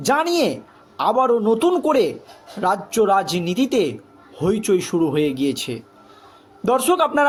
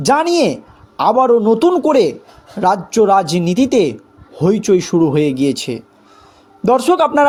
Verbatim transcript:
জানিয়ে আবারও নতুন করে রাজ্য রাজনীতিতে হইচই শুরু হয়ে গিয়েছে। দর্শক, আপনারা